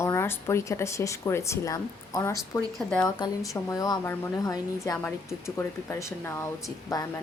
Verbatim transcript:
Honours পরীক্ষাটা শেষ করেছিলাম। অনার্স পরীক্ষা দেওয়াকালীন সময়েও আমার মনে হয়নি যে আমার একটু একটু করে প্রিপারেশন নেওয়া উচিত বা